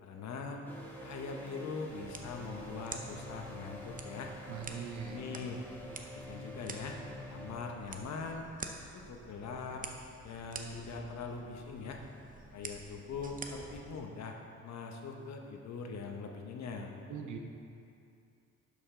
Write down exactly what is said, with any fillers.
Karena ayam biru bisa membuat susah ngantuk ya. Ini dan juga ya, kamar nyaman, cukup gelap dan tidak terlalu bising ya. Ayam tubuh lebih mudah masuk ke tidur yang lebih nyenyak.